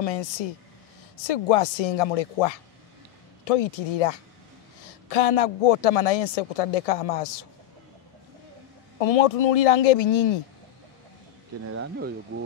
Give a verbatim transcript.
mensi si gwasinga mulekwa toyitirira kana gwota mana yense kutaddeka amaaso omumwe otunulira ng'ebinyinyi